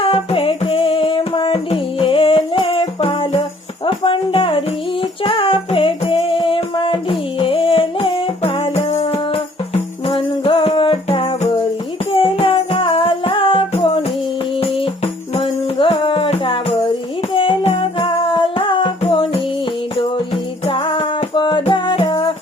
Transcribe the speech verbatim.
पेठे मांडियेले पाल पंढरीच्या पेठे मांडियेले पाल मनगटावरी तेल घाला कोणी मनगटावरी तेल घाला कोणी डोईचा पदर